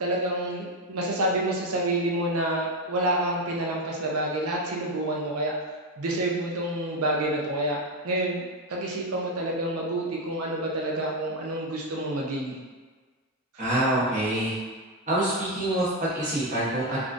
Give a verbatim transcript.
talagang masasabi mo sa sarili mo na wala kang pinalampas na bagay, lahat sinubukan mo kaya deserve mo 'tong bagay na 'to. Kaya ngayon pag-isipan mo talagang mabuti kung ano ba talaga kung anong gusto mong maging. Ah, okey. Um, speaking of pag-isipan kung